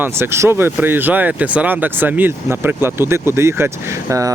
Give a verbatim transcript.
Якщо ви приїжджаєте Сарандак, Саміль, наприклад, туди, куди їхати